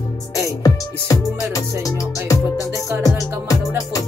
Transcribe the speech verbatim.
Ey, hicimos un me reseño, ey, fue tan descarada el camarógrafo.